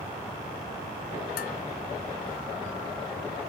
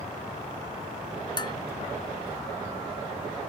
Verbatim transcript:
(no speech)